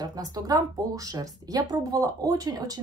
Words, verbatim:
на сто грамм полушерсть. Я пробовала очень-очень